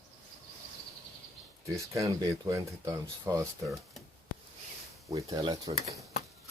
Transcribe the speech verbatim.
This can be twenty times faster with electric